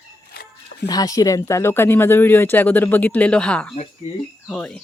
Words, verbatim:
दहा शिऱ्यांचा. लोकांनी माझा व्हिडिओ ह्याच्या अगोदर बघितलेलो हा. होय.